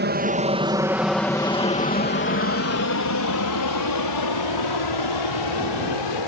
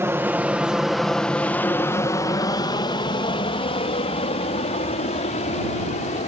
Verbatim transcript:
(no speech)